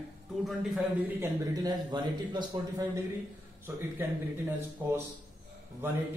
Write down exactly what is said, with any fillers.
two hundred twenty-five degree can be written as one eighty plus forty-five degree. So it can be written as cos one eighty